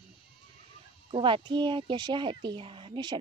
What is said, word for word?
cô và thia chia sẻ hai tỷ nên sẽ